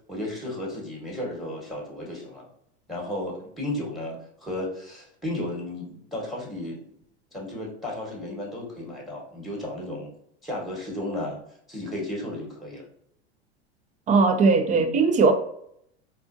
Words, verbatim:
我觉得适合自己没事儿的时候小酌就行了。然后冰酒呢和冰酒，你到超市里，咱们这边大超市里面一般都可以买到，你就找那种价格适中的、自己可以接受的就可以了。哦，对对，冰酒。